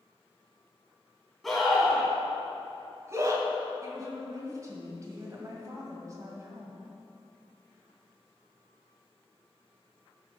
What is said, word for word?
It was a relief to me to hear that my father was not at home.